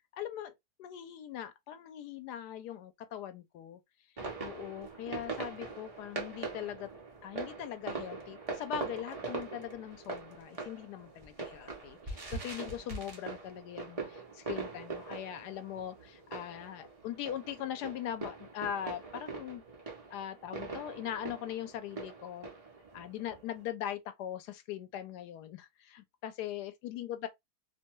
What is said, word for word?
Alam mo nanghihina, parang nanghihina yung katawan ko. Oo, kaya sabi ko parang hindi talaga ah, hindi talaga healthy. Sabagay lahat naman talaga ng sobra is hindi naman talaga healthy. So, feeling ko sumobra na talaga yung screen time ko kaya alam mo, ah, unti-unti ko na siyang binaba ah, parang, ah, tawag nito, inaano ko na yung sarili ko, ah, dina nagda-diet ako sa screen time ngayon. Kasi feeling ko ta